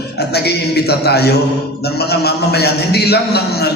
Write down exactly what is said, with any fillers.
at nag-iimbita tayo ng mga mamamayan, hindi lang ng